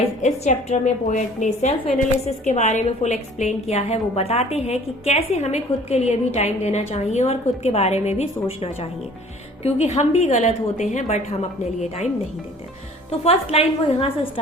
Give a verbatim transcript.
इस चैप्टर में पोएट ने सेल्फ एनालिसिस के बारे में फुल एक्सप्लेन किया है। वो बताते हैं कि कैसे हमें खुद के लिए भी टाइम देना चाहिए और खुद के बारे में भी सोचना चाहिए, क्योंकि हम भी गलत होते हैं बट हम अपने लिए टाइम नहीं देते। तो फर्स्ट लाइन वो यहाँ से